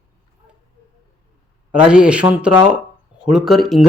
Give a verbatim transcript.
राजे यशवंतराव होळकर इंग्रज